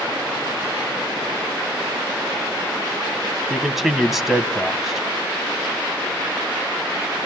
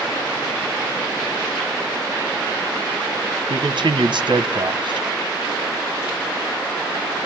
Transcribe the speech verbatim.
He continued steadfast.